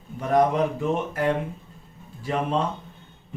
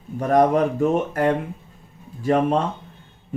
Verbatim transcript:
बराबर दो एम जमा